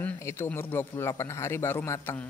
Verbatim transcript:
itu umur dua puluh delapan hari baru matang.